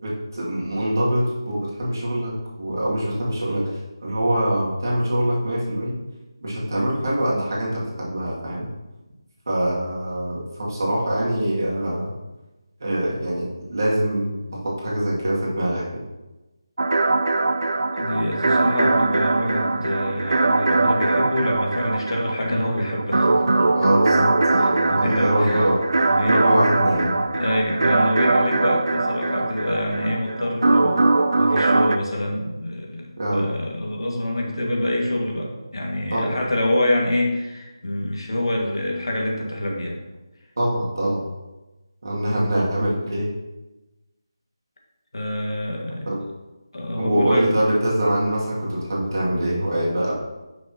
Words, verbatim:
بت منضبط وبتحب شغلك و أو مش بتحب شغلك، اللي هو بتعمل شغلك مية في المية، مش هتعمله حلو قد حاجة أنت بتحبها، فاهم؟ ف فبصراحة يعني آآ يعني لازم تحط حاجة زي كده في دماغك يعني. دي أساسية بيبقى الواحد يعني اللي بيحبه لمّا فعلًا يشتغل حاجة هو بيحبها. آه بالضبط، يعني اللي هو هو هو بي واحد اتنين. أيوه، لمّا بييجي عليك وقت صراحة بتبقى يعني إيه مضطر وما فيش شغل مثلًا، آه، فغصبٍ عنك بتقبل بأي شغل بقى، يعني طبعًا، حتى لو هو يعني إيه مش هو ال الحاجة اللي أنت بتحلم بيها. طبعًا، طبعًا. هن هن هنعمل إيه؟ ف طب آه باقول وقُل لي، لك طب أنت زمان مثلًا كنت بتحب تعمل إيه هوايات بقى؟